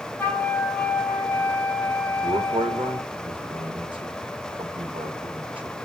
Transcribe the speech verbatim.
Your for you,